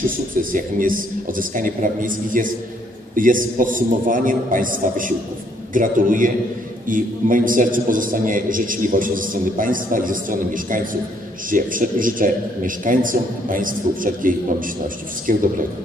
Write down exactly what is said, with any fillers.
Sukces, jakim jest odzyskanie praw miejskich, jest, jest podsumowaniem Państwa wysiłków. Gratuluję i w moim sercu pozostanie życzliwość ze strony Państwa i ze strony mieszkańców. Życzę mieszkańcom i Państwu wszelkiej pomyślności. Wszystkiego dobrego.